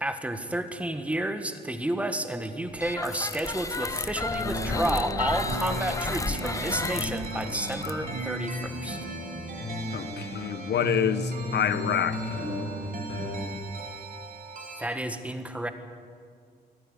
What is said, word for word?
After thirteen years, the U S and the U K are scheduled to officially withdraw all combat troops from this nation by December thirty-first. Okay, what is Iraq? That is incorrect.